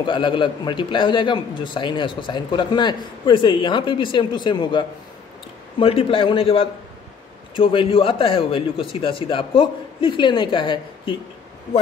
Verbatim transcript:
का अलग अलग मल्टीप्लाई हो जाएगा, जो साइन है उसको साइन को रखना है। वैसे यहाँ पे भी सेम टू सेम होगा, मल्टीप्लाई होने के बाद जो वैल्यू आता है वो वैल्यू को सीधा सीधा आपको लिख लेने का है कि